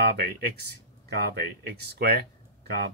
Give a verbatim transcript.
加俾 x 加俾 x square 加